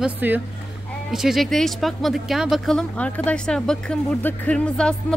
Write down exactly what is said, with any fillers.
Suyu. İçeceklere hiç bakmadık. Gel bakalım. Arkadaşlar bakın burada kırmızı aslında